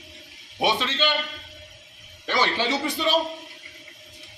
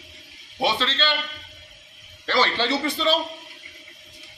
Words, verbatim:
భోసడిగా ఏమో ఇట్లా చూపిస్తున్నావు?